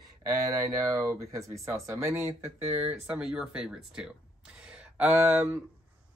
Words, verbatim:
And I know because we sell so many that they're some of your favorites too. Um,